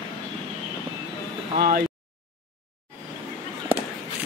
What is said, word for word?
हाँ